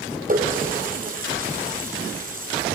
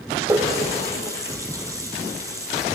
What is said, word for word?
(no speech)